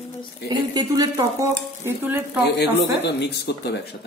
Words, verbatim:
এই তেঁতুলের টক তেঁতুলের টক এগুলো তো মিক্স করতে হবে একসাথে।